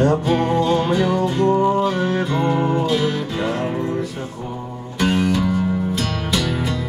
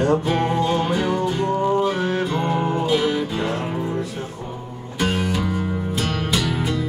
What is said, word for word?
Я помню горы, горы, там высоко.